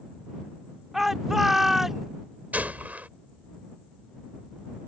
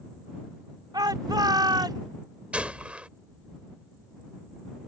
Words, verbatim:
Advance!